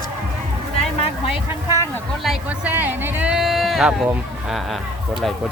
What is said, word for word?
ได้มาหอยข้างๆแล้วก็ไลค์ก็แชร์ในเด้อครับผมอ่าอ่ากดไลค์กด